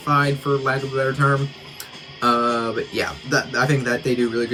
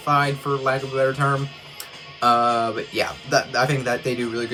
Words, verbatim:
for lack of a better term. Uh, but yeah, that, I think that they do really good